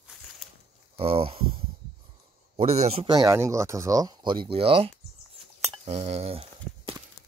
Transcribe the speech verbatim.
어, 오래된 술병이 아닌 것 같아서 버리고요. 어,